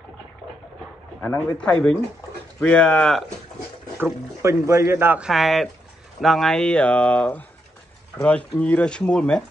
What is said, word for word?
anh đang với thay vĩnh vì cục bình với đào khai đang ngay rồi như rồi mua mẹ